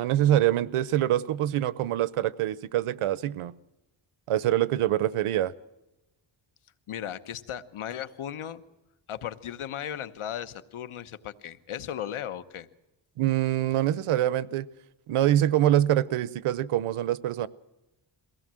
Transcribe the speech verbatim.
No necesariamente es el horóscopo, sino como las características de cada signo. A eso era lo que yo me refería. Mira, aquí está, mayo a junio, a partir de mayo la entrada de Saturno y sepa qué. ¿Eso lo leo o qué? Mm, no necesariamente. No dice como las características de cómo son las personas.